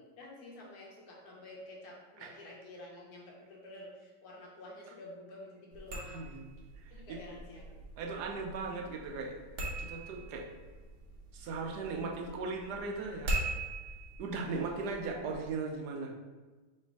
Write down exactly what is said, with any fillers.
Kadang sih sama yang suka nambahin kecap nggak kira-kira nih nyampe bener-bener warna kuahnya sudah berubah menjadi gelap. Itu juga heran sih aku. Nah, itu aneh banget gitu, kayak kita tuh kayak seharusnya nikmatin kuliner itu ya. Udah nikmatin aja original gimana.